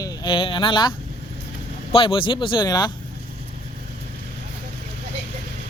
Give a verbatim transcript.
เอออันนั้นละปล่อยเบอร์ซิปไปซื้อนี่ละ